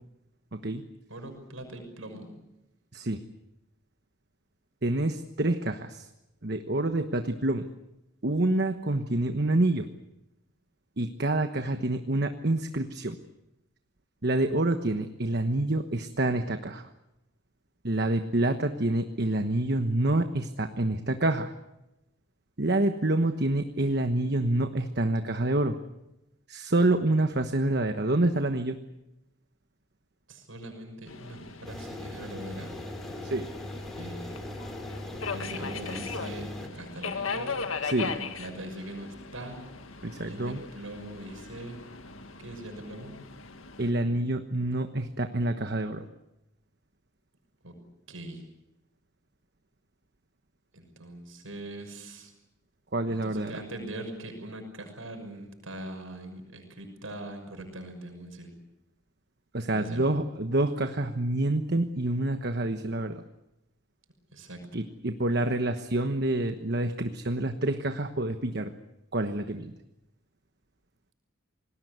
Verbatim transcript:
¿ok? Oro, plata y plomo. Sí. Tenés tres cajas de oro, de plata y plomo. Una contiene un anillo y cada caja tiene una inscripción. La de oro tiene el anillo está en esta caja. La de plata tiene el anillo no está en esta caja. La de plomo tiene el anillo no está en la caja de oro. Solo una frase es verdadera. ¿Dónde está el anillo? Solamente una frase verdadera. Sí. Próxima estación. Hernando de Magallanes. Sí. Plata dice que no está. Exacto. El plomo dice... ¿Qué decía el plomo? El anillo no está en la caja de oro. Ok. Entonces... ¿Cuál es la verdad? Entonces, te da a entender que una caja está escrita incorrectamente, vamos a decir. O sea, dos, dos cajas mienten y una caja dice la verdad. Exacto. Y, y por la relación de la descripción de las tres cajas podés pillar cuál es la que miente.